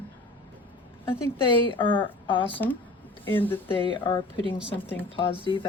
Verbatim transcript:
I think they are awesome in that they are putting something positive